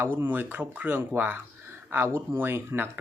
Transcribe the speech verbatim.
อาวุธมวยครบเครื่องกว่าอาวุธมวยหนัก